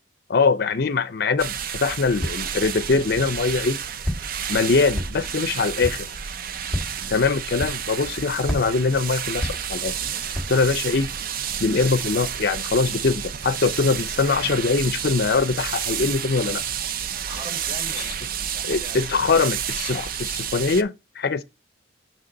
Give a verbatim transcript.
اه يعني مع- معانا فتحنا ال- الريداتير، لقينا الميه ايه، مليان بس مش على الاخر. تمام الكلام. ببص كده حركنا بعدين لقينا الميه كلها سقطت على الاخر. قلت له يا باشا ايه، دي القربه كلها يعني خلاص بتفضى. حتى قلت له بنستنى عشر دقايق نشوف المعيار بتاعها هيقل تاني ولا لا. اتخرمت السخ... السخونيه حاجه